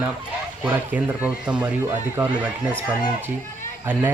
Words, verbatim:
కూడా కేంద్ర ప్రభుత్వం మరియు అధికారులు వెంటనే స్పందించి అన్యాయం